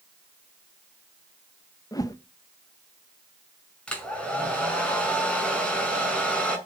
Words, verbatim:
(no speech)